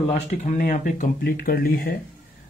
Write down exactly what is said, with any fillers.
Elastic हमने यहाँ पे कंप्लीट कर ली है।